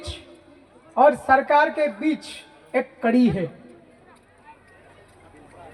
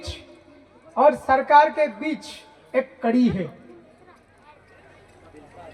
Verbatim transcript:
और सरकार के बीच एक कड़ी है।